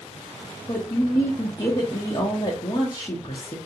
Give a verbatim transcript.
But you needn't give it me all at once, she persisted.